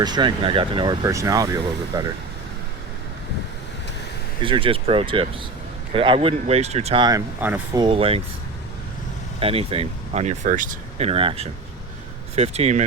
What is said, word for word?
her strength, and I got to know her personality a little bit better. These are just pro tips. But I wouldn't waste your time on a full length anything on your first interaction. fifteen minutes.